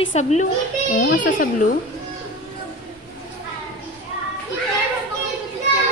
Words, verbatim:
Sa blue. Oo, sa sa blue.